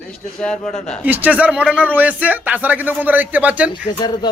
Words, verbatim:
stretcher মডার্নার রয়েছে, তাছাড়া কিন্তু বন্ধুরা দেখতে পাচ্ছেন